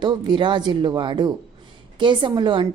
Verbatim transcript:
విరాజిల్లువాడు. కేశములు అంటే